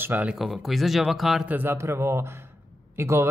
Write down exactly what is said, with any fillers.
velikog. Ako izađe ova karta zapravo i govori